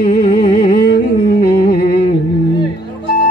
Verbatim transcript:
(no speech)